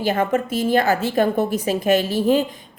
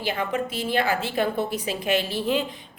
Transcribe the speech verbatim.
यहाँ पर तीन या अधिक अंकों की संख्याएं ली हैं,